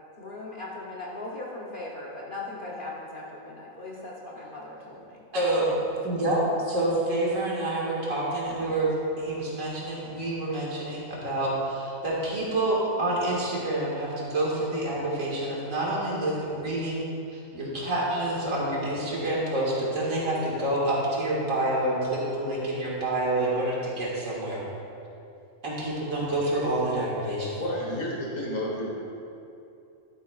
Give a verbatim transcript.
room after midnight. We'll hear from Favor, but nothing good happens after midnight. At least that's what my mother told me. Uh, yeah, so Favor and I were talking, and we were, he was mentioning, we were mentioning about that people on Instagram have to go through the aggravation of not only reading your captions on your Instagram post, but then they have to go up to your bio and click the link in your bio in order to get somewhere. And people don't go through all that aggravation. Well, and here's the thing about it.